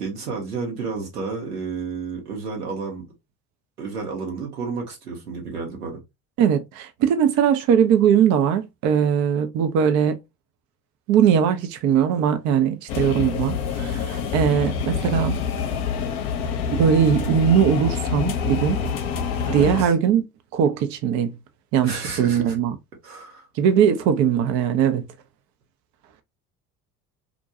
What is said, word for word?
Dedi sadece hani biraz daha e, özel alan özel alanını korumak istiyorsun gibi geldi bana. Evet. Bir de mesela şöyle bir huyum da var. Ee, bu böyle bu niye var hiç bilmiyorum ama yani işte yorumuma. Ee, mesela böyle ünlü olursam bir gün diye her Evet. gün korku içindeyim. Yanlışlıkla ünlü olma gibi bir fobim var yani evet.